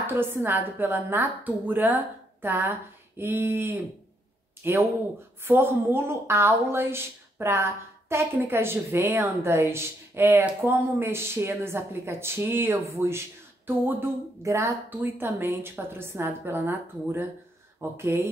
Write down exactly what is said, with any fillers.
patrocinado pela Natura, tá? E eu formulo aulas para técnicas de vendas, é, como mexer nos aplicativos, tudo gratuitamente patrocinado pela Natura, ok?